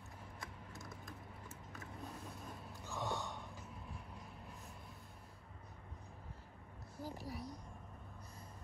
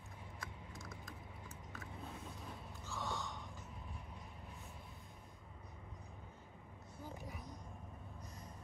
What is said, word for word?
ไม่เป็นไร